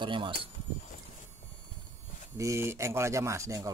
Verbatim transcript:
motornya mas. Di engkol aja mas, di engkol.